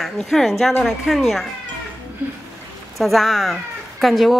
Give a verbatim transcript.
你看人家都来看你了，渣渣，感觉我。